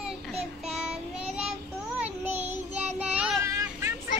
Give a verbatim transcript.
मेरा फोन नहीं जाना है।